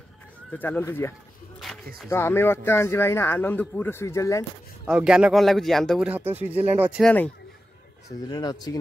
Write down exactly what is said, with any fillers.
तो चलतु जी तो आम बर्तमान जी भाई ना आनंदपुर स्विट्जरलैंड और ज्ञान कौन लगुच आनंदपुर सत स्विट्जरलैंड अच्छी ना नहीं स्विट्जरलैंड अच्छी